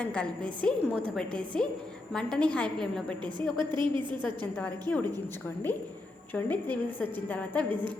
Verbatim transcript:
కలిపేసి మూత పెట్టేసి మంటని హై ఫ్లేమ్లో పెట్టేసి ఒక త్రీ విజిల్స్ వచ్చేంత వరకు ఉడికించుకోండి. చూడండి, త్రీ విజిల్స్ వచ్చిన తర్వాత విజిల్